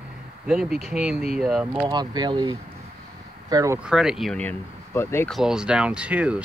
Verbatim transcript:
Then it became the uh, Mohawk Valley Federal Credit Union, but they closed down too.